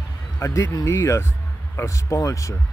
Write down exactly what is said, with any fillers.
I didn't need a, a sponsor.